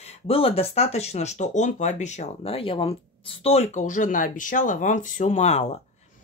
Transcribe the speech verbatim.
было достаточно, что он пообещал. Да? Я вам столько уже наобещала, вам все мало.